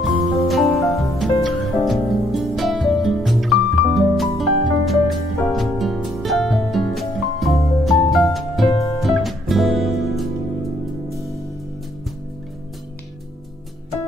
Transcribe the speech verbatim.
(no speech)